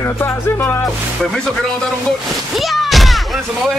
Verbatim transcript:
No estás haciendo nada. Permiso, quiero anotar un gol. ¡Ya! Por eso no dejes.